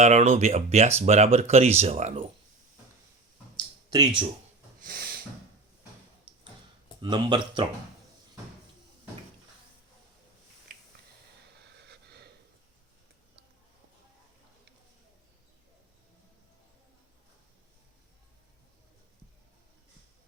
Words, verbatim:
ઉદાહરણો અભ્યાસ બરાબર કરી જવાનો. ત્રીજો નંબર ત્રણ,